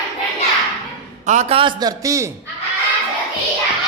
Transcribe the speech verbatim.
आकाश धरती